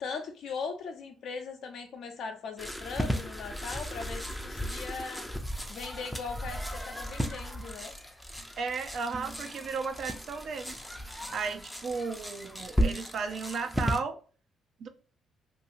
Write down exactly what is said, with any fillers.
Tanto que outras empresas também começaram a fazer frango no Natal para ver se conseguia vender igual o K F C estava vendendo, né? É, aham, uhum, porque virou uma tradição deles. Aí, tipo, eles fazem o Natal do